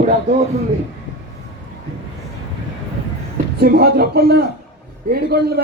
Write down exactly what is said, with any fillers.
ఇప్పుడు అర్థమవుతుంది. సింహాద్రి అప్పన్న ఏడుకొండల